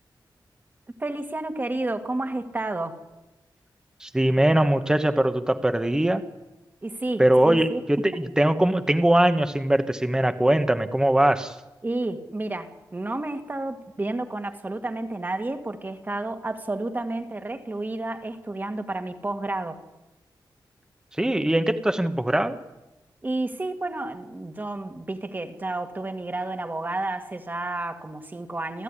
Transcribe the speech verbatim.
Feliciano querido, ¿cómo has estado? Sí, mena, muchacha, pero tú estás perdida. Y sí, Pero sí, oye, yo sí. te- tengo como, tengo años sin verte, Ximena, cuéntame, ¿cómo vas? Y mira, no me he estado viendo con absolutamente nadie porque he estado absolutamente recluida estudiando para mi posgrado. Sí, ¿y en qué tú estás haciendo posgrado? Y sí, bueno, yo viste que ya obtuve mi grado en abogada hace ya como cinco años.